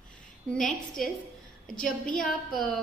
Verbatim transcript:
next is, जब भी आप